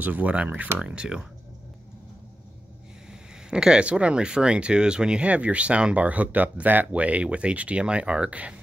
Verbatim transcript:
of what I'm referring to. Okay, so what I'm referring to is when you have your soundbar hooked up that way with H D M I ARC,